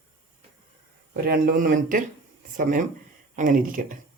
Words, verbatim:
ഒരു രണ്ട് മൂന്ന് മിനിറ്റ് സമയം അങ്ങനെ ഇരിക്കട്ടെ.